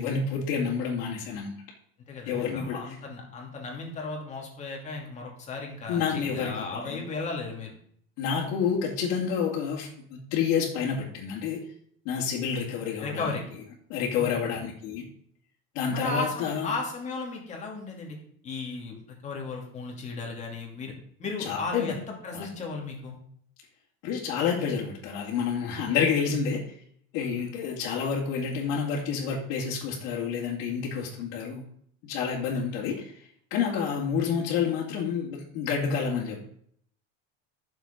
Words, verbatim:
ఎవరిని పూర్తిగా నమ్మడం మానేసాననమాట. అంతే కదా! ఇప్పుడు ఎవరిని గూడా. అంత న అంత నమ్మిన తర్వాత మోసపోయాక ఇంక మరొకసారి ఇంకా ఛీ! నన్నెవరిని ఆ వైపు వెళ్ళలేరు మీరు. నాకు ఖచ్చితంగా ఒక ఫ్ మూడు ఇయర్స్ పైన పట్టింది. అంటే నా సివిల్ రికవరీ కావడానికి, రికవరీకి. రికవర్ అవ్వడానికి. దాని మరి ఆ తర్వాత సమ ఆ సమయంలో మీకెలా ఉండేదండి? ఈ రికవరీ వాళ్ళు ఫోన్‌లు చేయడాలు గాని, మీరు మీరు చాలా ఆళ్ళు ఎంత ఇబ్బంది. ప్రెషర్ ఇచ్చేవాళ్ళు మీకు? ప్రెషర్ చాలా ప్రెషర్ పెడతారు. అది మనం అందరికీ తెలిసిందే. ఈ చాలా వరకు ఏంటంటే మనం వర్క్ చేసే వర్క్ ప్లేసెస్‌కొస్తారు. లేదంటే ఇంటికొస్తుంటారు. చాలా ఇబ్బంది ఉంటది. కానీ ఒక మూడు సంవత్సరాలు మాత్రం గడ్డు కాలం అని చెప్పాలి.